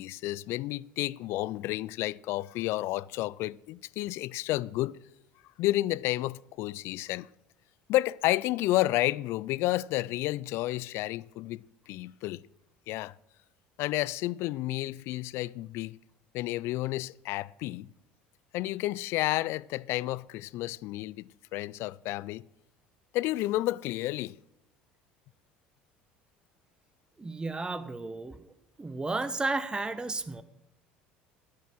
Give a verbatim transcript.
is when we take warm drinks like coffee or hot chocolate, it feels extra good during the time of cold season. But I think you are right, bro, because the real joy is sharing food with people. Yeah. And a simple meal feels like big when everyone is happy. And you can share at the time of Christmas meal with friends or family that you remember clearly. Yeah, bro. Once I had a small